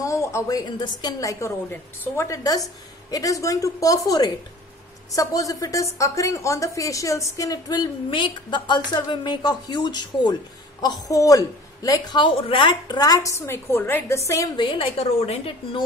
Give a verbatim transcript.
gnaw away in the skin like a rodent. So what it does, it is going to perforate. Suppose if it is occurring on the facial skin, it will make, the ulcer will make a huge hole, a hole, like how rat rats make hole, right? The same way, like a rodent, it knows